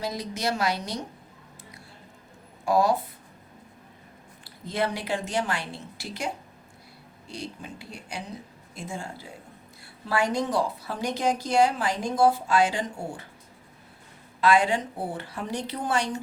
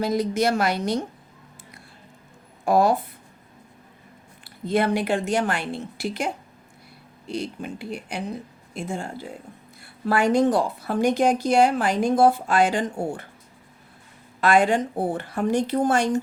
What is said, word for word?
मैंने लिख दिया माइनिंग ऑफ, ये हमने कर दिया माइनिंग, ठीक है। एक मिनट, ये एन इधर आ जाएगा। माइनिंग ऑफ, हमने क्या किया है, mining of iron ore. Iron ore हमने क्यों माइन